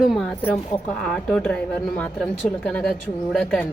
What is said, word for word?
మాత్రం ఒక ఆటో డ్రైవర్ను మాత్రం చులకనగా చూడకండి.